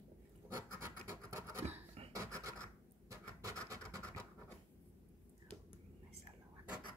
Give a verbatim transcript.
May salawan.